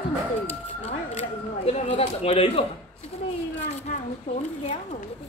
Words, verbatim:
Nói lại ngoài. Cái nó ra tận ngoài đấy rồi. Cứ đi lang thang trốn đéo rồi.